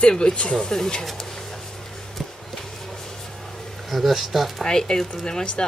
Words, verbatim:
全部うちで食べる。かだした。はい、ありがとうございました。